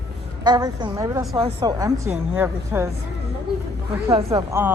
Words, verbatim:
everything. Maybe that's why it's so empty in here, because because of um